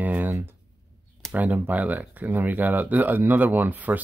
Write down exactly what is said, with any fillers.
and Brandon Bielak. And then we got a, another one for